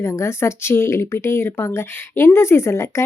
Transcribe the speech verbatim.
இவங்க சர்ச்சையை எழுப்பிட்டே இருப்பாங்க. இந்த சீசன்ல